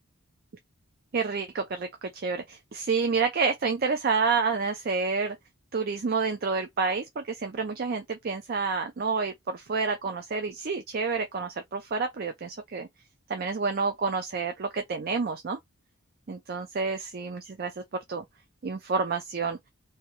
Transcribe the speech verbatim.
Qué rico, qué rico, qué chévere. Sí, mira que estoy interesada en hacer turismo dentro del país porque siempre mucha gente piensa, no, ir por fuera, conocer, y sí, chévere conocer por fuera, pero yo pienso que también es bueno conocer lo que tenemos, ¿no? Entonces, sí, muchas gracias por tu información.